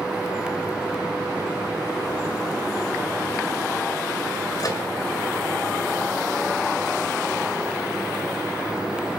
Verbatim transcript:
(no speech)